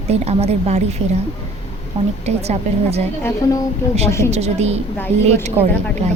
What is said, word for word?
দেন আমাদের বাড়ি ফেরা অনেকটাই চাপের হয়ে যায়। এখনও সেক্ষেত্রে যদি লেট করে